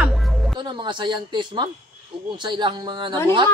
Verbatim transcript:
Ito na mga scientist, ma'am. Ug unsa ilang mga nabuhat.